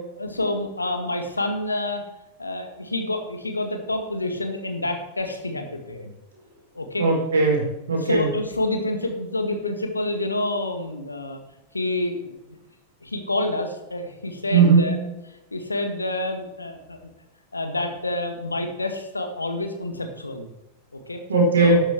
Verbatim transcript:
So uh, my son, uh, uh, he got he got the top position in that test he had prepared. Okay, Okay, okay, so so the principal, so the principal, you know, um, uh, he he called us. Uh, he said uh, mhm, he said um, uh, uh, uh, that uh, my tests are always conceptual. Okay, so okay.